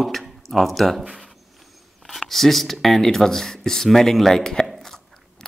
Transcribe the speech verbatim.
of the cyst, and it was smelling like